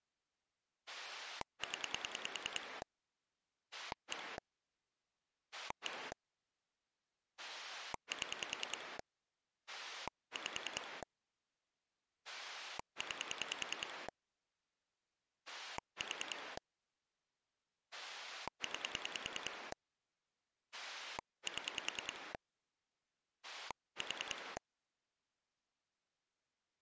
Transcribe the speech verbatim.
(no speech)